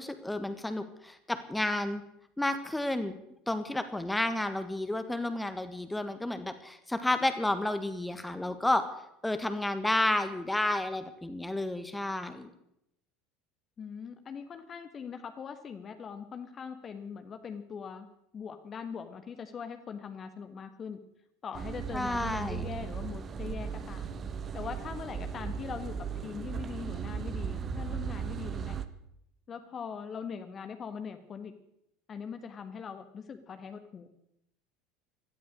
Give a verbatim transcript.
รู้สึก เออ มันสนุกกับงานมากขึ้น ตรงที่แบบหัวหน้างานเราดีด้วย เพื่อนร่วมงานเราดีด้วย มันก็เหมือนแบบสภาพแวดล้อมเราดีอะค่ะ เราก็ เออ ทำงานได้ อยู่ได้ อะไรแบบอย่างเงี้ยเลย ใช่ อืม อันนี้ค่อนข้างจริงนะคะ เพราะว่าสิ่งแวดล้อมค่อนข้างเป็น เหมือนว่าเป็นตัวบวก ด้านบวกเนาะ ที่จะช่วยให้คนทำงานสนุกมากขึ้น ต่อให้จะเจใชองานที่มันแย่ ่ ๆ หรือว่ามูดแย่ๆ ก็ตาม แต่ว่าถ้าเมื่อไหร่ก็ตามที่เราอยู่กับทีมที่ไม่ดี หัวหน้าไม่ดี เพื่อนร่วมงานไม่ดีเนี่ย แล้วพอเราเหนื่อยกับงานไม่พอมาเหนื่อยกับคนอีก อันนี้มันจะทำให้เราแบบรู้สึกท้อแท้หดหู่